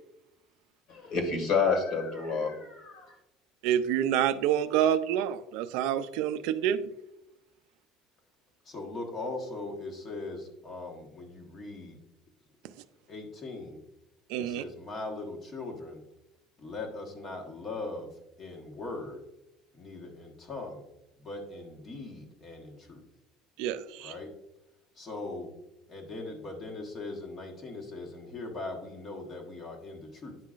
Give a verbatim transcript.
If you sidestep the law. If you're not doing God's law, that's how it's going to condemn you. So look, also it says um, when you read eighteen, mm-hmm. it says, "My little children, let us not love in word, neither in tongue, but in deed and in truth." Yes. Right. So, and then, it, but then it says in nineteen, it says, "And hereby we know that we are in the truth."